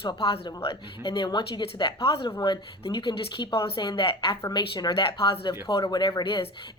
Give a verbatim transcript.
to a positive one. Mm-hmm. And then once you get to that positive one, then you can just keep on saying that affirmation or that positive yeah. quote or whatever it is.